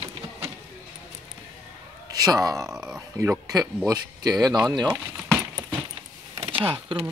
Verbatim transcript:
자, 이렇게 멋있게 나왔네요. 자, 그러면